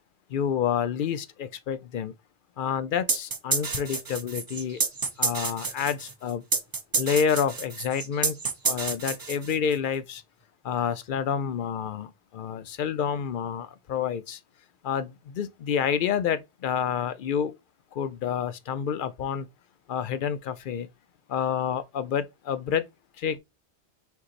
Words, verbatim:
you uh, least expect them. Uh, that's unpredictability uh, adds a layer of excitement uh, that everyday life's uh, slalom uh, uh, seldom uh, provides. Uh, this, the idea that uh, you could uh, stumble upon a hidden cafe, uh, a, bit, a breathtaking